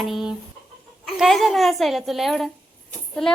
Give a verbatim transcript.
आणि काय झालं हसायला तुला एवढं तुला